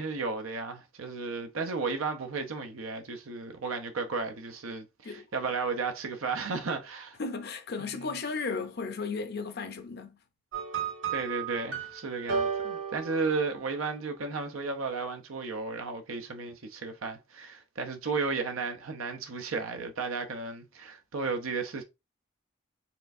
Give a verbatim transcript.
是有的呀，就是，但是我一般不会这么约，就是我感觉怪怪的，就是要不要来我家吃个饭？可能是过生日，或者说约约个饭什么的。对对对，是这个样子。但是我一般就跟他们说要不要来玩桌游，然后我可以顺便一起吃个饭。但是桌游也很难很难组起来的，大家可能都有自己的事